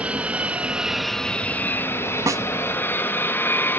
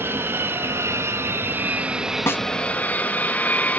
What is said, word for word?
(no speech)